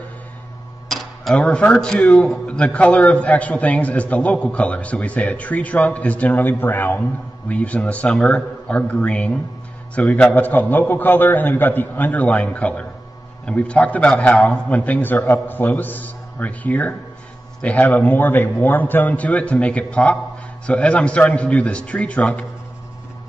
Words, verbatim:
Uh, refer to the color of actual things as the local color. So we say a tree trunk is generally brown. Leaves in the summer are green. So we've got what's called local color, and then we've got the underlying color. And we've talked about how when things are up close, right here, they have a more of a warm tone to it to make it pop. So as I'm starting to do this tree trunk,